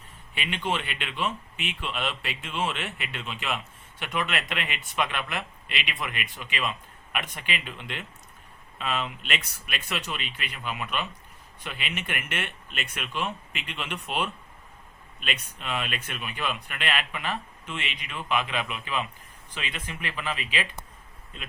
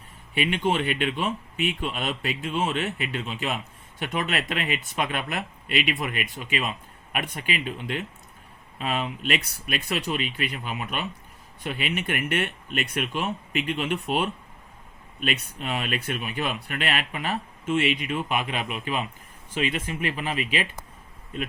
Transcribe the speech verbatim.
ஹென்னுக்கும் ஒரு ஹெட் இருக்கும், பீக்கும் அதாவது பெக்குக்கும் ஒரு ஹெட் இருக்கும். ஓகேவா? ஸோ டோட்டலாக எத்தனை ஹெட்ஸ் பார்க்குறாப்புல எயிட்டி ஃபோர் ஹெட்ஸ். ஓகேவா? அடுத்து செகண்ட் வந்து லெக்ஸ் லெக்ஸை வச்சு ஒரு ஈக்குவேஷன் ஃபார்ம் பண்ணுறோம். ஸோ ஹென்னுக்கு ரெண்டு லெக்ஸ் இருக்கும், பிக்குக்கு வந்து ஃபோர் லெக்ஸ் லெக்ஸ் இருக்கும். ஓகேவா? ஸோ ரெண்டையும் ஆட் பண்ணால் டூ எயிட்டி டூ பார்க்குறாப்புல. ஓகேவா? ஸோ இதை சிம்பிளை பண்ணால் வி கெட் இதில்